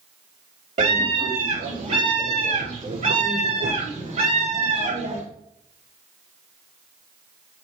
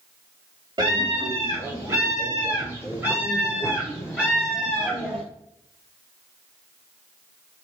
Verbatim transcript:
(no speech)